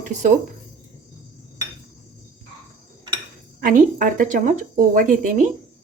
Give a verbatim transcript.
Soap आणि अर्धा चमच ओवा घेते मी.